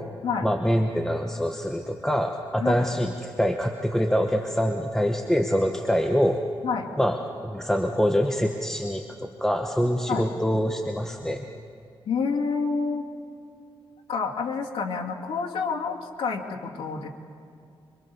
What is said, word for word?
はい、まあ、メンテナンスをするとか、新しい機械買ってくれたお客さんに対して、その機械を、はい、まあ、お客さんの工場に設置しに行くとか、そういう仕事をしてますね。へえ。なんか、あれですかね、あの、工場の機械ってことで